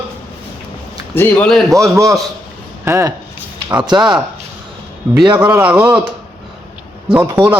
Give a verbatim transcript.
জি বলেন। বস বস। হ্যাঁ আচ্ছা, বিয়া করার আগত যখন ফোন